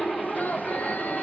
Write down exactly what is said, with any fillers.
(no speech)